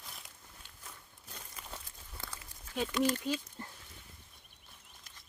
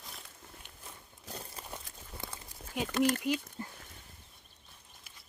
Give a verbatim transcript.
เห็ดมีพิษ